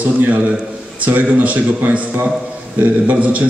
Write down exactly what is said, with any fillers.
wschodniej, ale całego naszego państwa bardzo często